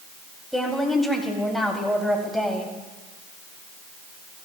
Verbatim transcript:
Gambling and drinking were now the order of the day.